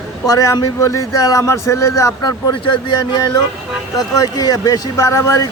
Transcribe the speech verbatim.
পরে আমি বলি যে আমার ছেলে যে আপনার পরিচয় দিয়ে নিয়ে এলো, তো কয় কি বেশি বাড়াবাড়ি